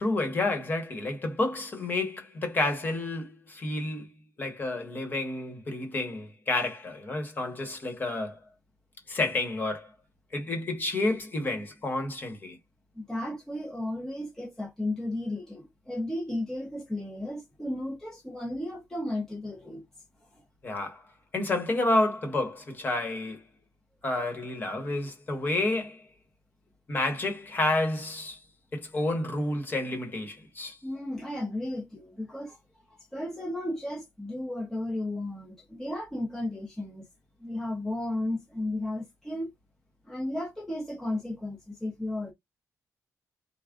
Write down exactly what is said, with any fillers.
True, yeah, exactly. Like the books make the castle feel like a living, breathing character. You know, it's not just like a setting or it, it, it shapes events constantly. That's why I always get sucked into rereading. Every detail has layers you notice only after multiple reads. Yeah. And something about the books which I uh, really love is the way magic has its own rules and limitations. Hmm, I agree with you because spells are not just do whatever you want. They have incantations, we have wands, and we have skill, and we have to face the consequences if you are.